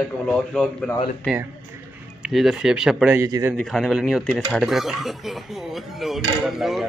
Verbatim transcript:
Vlog vlog बना लेते हैं। ये इधर सेब शेब पड़े, ये चीज़ें दिखाने वाली नहीं होती, साढ़े पे